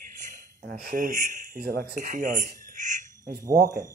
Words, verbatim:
And I showed he's at like sixty yards. He's walking.